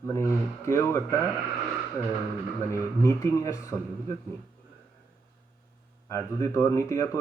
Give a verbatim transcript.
মানে কেউ একটা মানে নীতি নিয়ে চলে, বুঝলি? আর যদি তোর নীতিগত